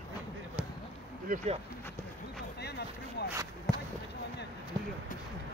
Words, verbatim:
Илюш, я. Вы постоянно открываете. Давайте сначала мяч.